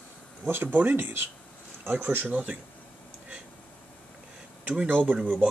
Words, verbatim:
What's the point in these? I question nothing. Do we know but we will